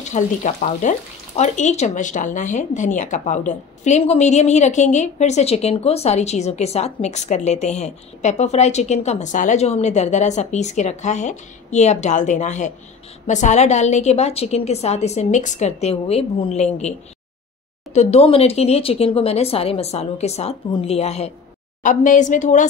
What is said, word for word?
हल्दी का पाउडर और एक चम्मच डालना है धनिया का पाउडर। फ्लेम को मीडियम ही रखेंगे। फिर से चिकन को सारी चीज़ों के साथ मिक्स कर लेते हैं। पेपर फ्राई चिकन का मसाला जो हमने दरदरा सा पीस के रखा है ये अब डाल देना है। मसाला डालने के बाद चिकन के साथ इसे मिक्स करते हुए भून लेंगे। तो दो मिनट के लिए चिकन को मैंने सारे मसालों के साथ भून लिया है। अब मैं इसमें थोड़ा